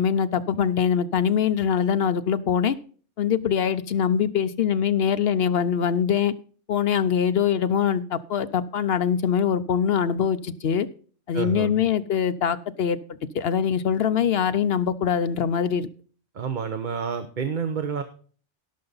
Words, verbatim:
இந்த மாரி நான் தப்பு பண்ணிட்டேன். இந்த மாரி தனிமைன்றனால தான் நான் அதுக்குள்ள போனேன். வந்து இப்படி ஆயிடுச்சு. நம்பி பேசி இந்த மாரி நேர்ல என்னைய வந் வந்தேன், போனேன். அங்க ஏதோ என்னமோ தப்பு தப்பா நடந்துச்ச மாரி ஒரு பொண்ணு அனுபவிச்சுச்சு. அது ஆஹ. இன்னுமே எனக்கு தாக்கத்த ஏற்பட்டுச்சு. அதான் நீங்க சொல்ற மாரி யாரையும் நம்பக்கூடாதுன்ற மாதிரி இருக்கு. ஆமா. நம்ம அ பெண் நண்பர்களா